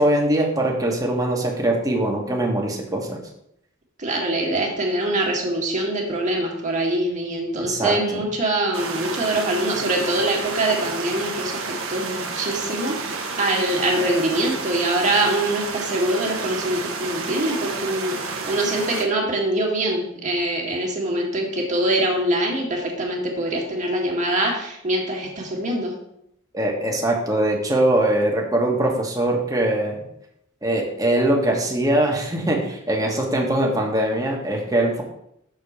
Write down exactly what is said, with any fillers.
hoy en día es para que el ser humano sea creativo, no que memorice cosas. Claro, la idea es tener una resolución de problemas por ahí y entonces Exacto. mucha- muchos de los alumnos, sobre todo en la época de pandemia, que eso afectó muchísimo al, al rendimiento y ahora uno no está seguro de los conocimientos que uno tiene porque uno, uno siente que no aprendió bien eh, en ese momento en que todo era online y perfectamente podrías tener la llamada mientras estás durmiendo. Eh, exacto, de hecho, eh, recuerdo un profesor que eh, él lo que hacía en esos tiempos de pandemia es que él